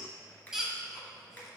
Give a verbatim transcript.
(no speech)